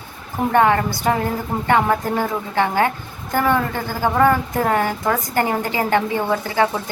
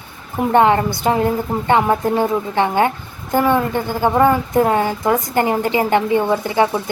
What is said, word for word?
கும்பிட ஆரம்பிச்சிட்டோம். விழுந்து கும்பிட்டு அம்மா திருநூறு விட்டுட்டாங்க. திருநூறு விட்டுட்டதுக்கப்புறம் திரு துளசி தண்ணி வந்துட்டு என் தம்பி ஒவ்வொருத்தருக்காக கொடுத்து